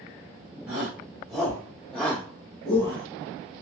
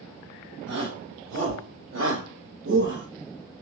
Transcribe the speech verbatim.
(no speech)